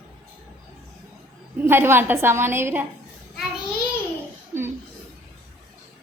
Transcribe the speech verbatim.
మరి వంట సామాన్ ఏవిరా?